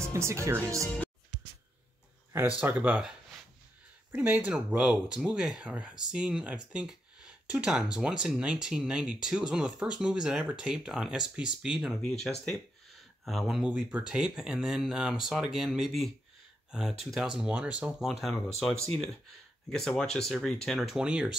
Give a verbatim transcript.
insecurities. All right, let's talk about Pretty Maids in a Row. It's a movie I've seen, I think, two times. Once in nineteen ninety-two. It was one of the first movies that I ever taped on S P Speed on a V H S tape. Uh, one movie per tape. And then um, saw it again maybe uh, two thousand one or so, a long time ago. So I've seen it, I guess I watch this every ten or twenty years.